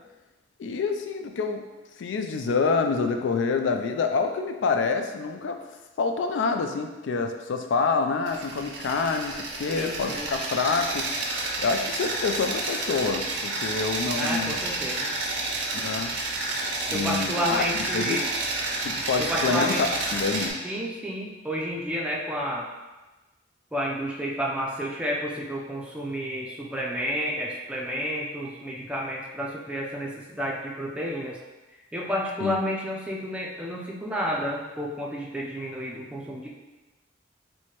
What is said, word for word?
E assim, do que eu fiz de exames ao decorrer da vida, ao que me parece, nunca faltou nada, assim, porque as pessoas falam, ah, você não come carne, não sei o quê, pode ficar fraco. Eu acho que isso é pessoa para pessoa, porque eu não. Ah, com certeza. Né? Eu particularmente. Tipo, pode suplementar. Sim, sim. Hoje em dia, né, com a, com a indústria farmacêutica, é possível consumir suplementos, suplementos medicamentos para suprir essa necessidade de proteínas. Eu particularmente não sinto, eu não sinto nada por conta de ter diminuído o consumo de